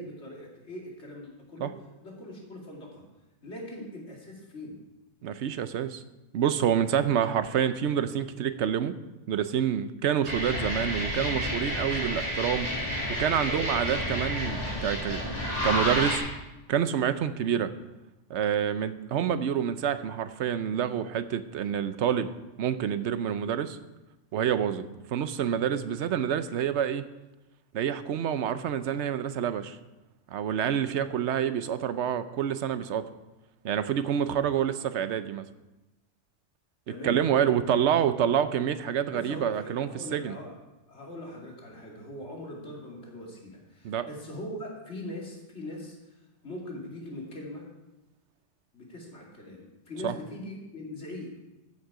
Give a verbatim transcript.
بطريقه ايه الكلام ده كله؟ صح. ده كله شغل فندقه، لكن الاساس فين؟ مفيش اساس. بص، هو من ساعه ما حرفيا في مدرسين كتير اتكلموا، مدرسين كانوا شداد زمان وكانوا مشهورين قوي بالاحترام، وكان عندهم عادات كمان ك... ك... كمدرس كان سمعتهم كبيره. آه، من هم بيقولوا من ساعه ما حرفيا لغوا حته ان الطالب ممكن يتضرب من المدرس، وهي باظت في نص المدارس، بالذات المدارس اللي هي بقى ايه، اللي هي حكومه ومعروفه من زمان ان هي مدرسه لبش، او العيال اللي فيها كلها ايه بيسقطوا اربعه كل سنه بيسقطوا، يعني المفروض يكون متخرج وهو لسه في اعدادي مثلا. اتكلموا قالوا وطلعوا وطلعوا كميه حاجات غريبه اكلهم في السجن. هقول لحضرتك على حاجه، هو عمر الضرب ما كان وسيله، ده بس هو في ناس في ناس ممكن بتيجي من كلمه بتسمع الكلام، في ناس صح. بتيجي من زعيق